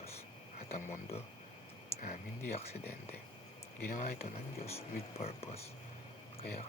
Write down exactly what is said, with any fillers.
at ang mundo um, hindi aksidente. Ginawa ito ng Diyos with purpose. Kaya